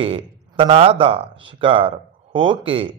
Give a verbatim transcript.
ਤਣਾਅ ਦਾ ਸ਼ਿਕਾਰ ਹੋ ਕੇ